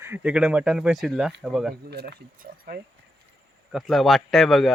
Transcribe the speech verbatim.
इकडे मटण पण शिजला बघा, कसला वाटतंय बघा.